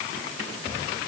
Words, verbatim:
(no speech)